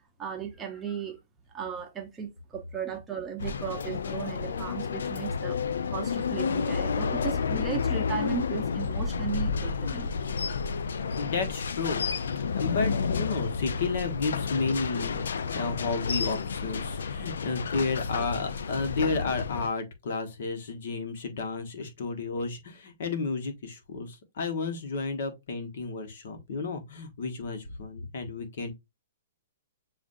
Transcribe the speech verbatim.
uh, like every uh, every co- product or every crop is grown in the farms, which makes the cost of living very low. This village retirement feels emotionally fulfilling. That's true. But you know, city life gives many uh, hobby options. Uh, there are uh, there are art classes, gyms, dance studios, and music schools. I once joined a painting workshop, you know, which was fun, and we can